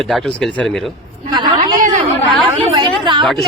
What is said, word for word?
Doctors కలిసారు మీరు? Doctors